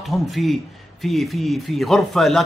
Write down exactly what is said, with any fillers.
هم في في في في غرفة لا